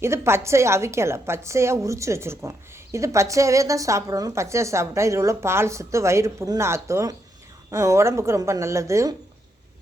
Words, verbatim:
இது பச்சையாக அவிக்கலை, பச்சையாக உரித்து வச்சுருக்கோம். இது பச்சையாகவே தான் சாப்பிடணும். பச்சையாக சாப்பிட்டா இதில் உள்ள பால் சத்து வயிறு புண்ணாற்றும், உடம்புக்கு ரொம்ப நல்லது.